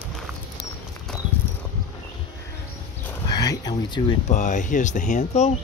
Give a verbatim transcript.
All right, and we do it by, here's the handle.